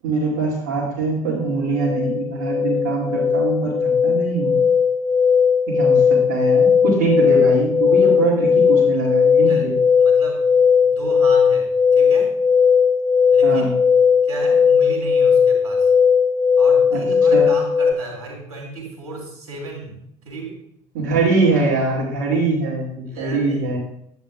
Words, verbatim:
मेरे पास हाथ है पर उँगलियाँ नहीं, मैं हर दिन काम करता हूँ पर थकता नहीं हूँ। ये क्या हो सकता है यार? कुछ हिंट दे भाई, तू भी अब थोड़ा ट्रिकी पूछने लगा है, हिंट चल, दे। मतलब दो हाथ है, ठीक है, लेकिन हाँ। क्या है, उंगली नहीं है उसके पास, और दिन भर अच्छा। काम करता है भाई, ट्वेंटी फोर सेवन, थ्री। घड़ी है यार, घड़ी है। घड़ी है।